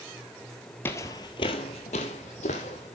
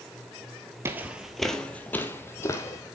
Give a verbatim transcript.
(no speech)